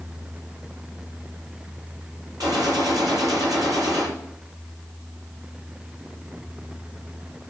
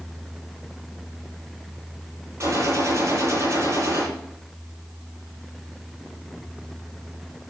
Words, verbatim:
(no speech)